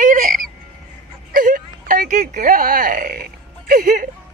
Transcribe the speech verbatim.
it. I could cry.